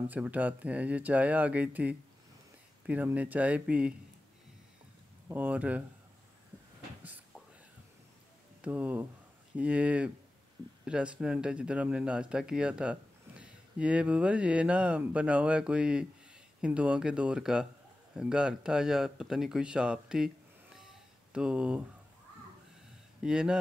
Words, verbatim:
से बिठाते हैं। ये चाय आ गई थी, फिर हमने चाय पी और तो ये रेस्टोरेंट है जिधर हमने नाश्ता किया था। ये बुबर ये ना बना हुआ है कोई हिंदुओं के दौर का घर था या पता नहीं कोई शॉप थी। तो ये ना